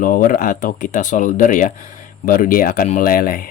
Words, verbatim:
lower atau kita solder ya, baru dia akan meleleh.